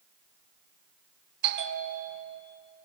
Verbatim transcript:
(no speech)